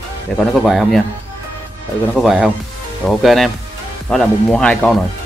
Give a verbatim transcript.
để coi nó có về không nha, thử coi nó có về không. Rồi ok anh em, đó là một mua hai con rồi.